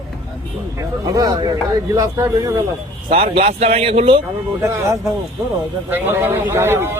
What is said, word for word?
গ্লাসটা ভেঙে ফেলো স্যার, গ্লাসটা ভেঙে খুলুক।